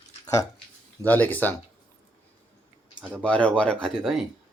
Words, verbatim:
खा झालं की सांग आता बारा बारा खाते आहे